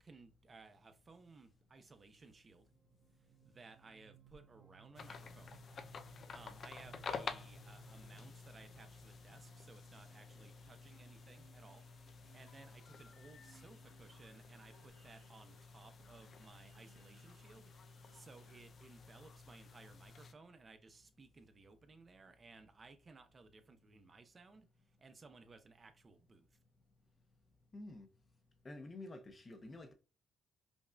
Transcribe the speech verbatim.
con uh, a foam isolation shield that I have put around my microphone. Um, I have a, a, a mount that I attach to the desk, so it's not actually touching anything at all. And then I took an old sofa cushion and I put that on top of my isolation shield, so it envelops my entire microphone, and I just speak into the opening there, and I cannot tell the difference between my sound and someone who has an actual booth. Hmm. And what do you mean like the shield? Do you mean like